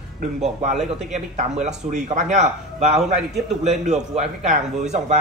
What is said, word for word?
Đừng bỏ qua lấy con tích ép ích tám mươi Luxury các bác nhá. Và hôm nay thì tiếp tục lên đường phụ anh khách hàng với dòng van